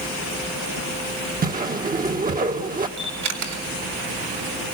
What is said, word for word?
(no speech)